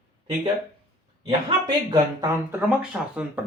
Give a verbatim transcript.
ठीक है। यहां पे गणतंत्रात्मक शासन